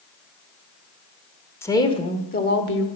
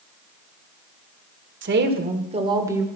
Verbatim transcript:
Save them, they'll all be